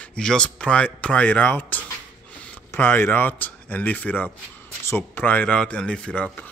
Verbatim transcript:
You just pry, pry it out, pry it out and lift it up. So pry it out and lift it up.